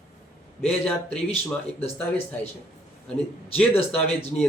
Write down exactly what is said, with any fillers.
બે હજાર ત્રેવીસમાં એક દસ્તાવેજ થાય છે અને જે દસ્તાવેજની